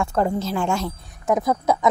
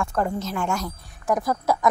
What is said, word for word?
काढून घेणार आहे. तर फक्त